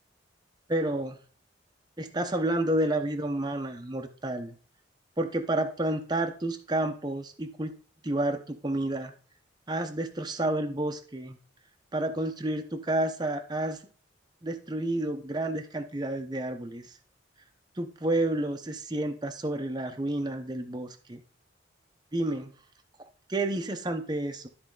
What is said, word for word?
pero estás hablando de la vida humana mortal, porque para plantar tus campos y cultivar tu comida, has destrozado el bosque, para construir tu casa, has destruido grandes cantidades de árboles. Tu pueblo se sienta sobre las ruinas del bosque. Dime, ¿qué dices ante eso?